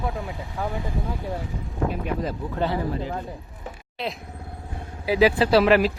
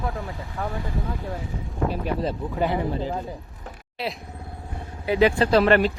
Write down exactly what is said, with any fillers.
ટોમેટા ખાવા માટે તો ના કહેવાય, કેમ કે બધા ભૂખડા હે ને મારે. એ દેખ सकते हो हमारा मित्र